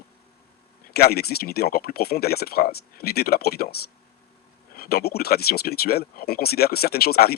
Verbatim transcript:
Car il existe une idée encore plus profonde derrière cette phrase, l'idée de la providence. Dans beaucoup de traditions spirituelles, on considère que certaines choses arrivent